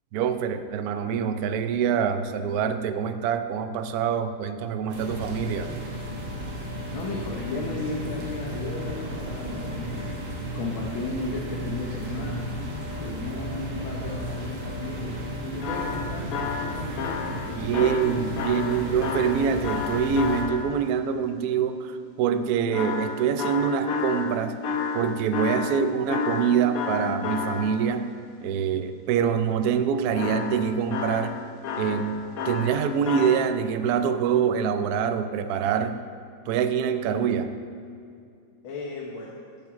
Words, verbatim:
Jonfer, hermano mío, qué alegría saludarte. ¿Cómo estás? ¿Cómo has pasado? Cuéntame cómo está tu familia. No, mi familia muy bien, gracias a Dios. Aquí compartiendo este fin de semana. Tuvimos un par de vacaciones Bien, bien, Jonfer, mira, te estoy, me estoy comunicando contigo porque estoy haciendo unas compras, porque voy a hacer una comida para mi familia, eh, pero no tengo claridad de qué comprar. Eh, ¿tendrías alguna idea de qué plato puedo elaborar o preparar? Estoy aquí en el Carulla. Eh, bueno.